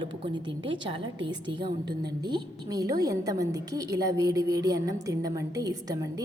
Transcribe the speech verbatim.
కలుపుకొని తింటే చాలా టేస్టీగా ఉంటుందండి. మీలో ఎంతమందికి ఇలా వేడి వేడి అన్నం తినడం అంటే ఇష్టమండి?